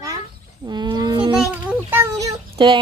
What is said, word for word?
แสดงต้องอยู่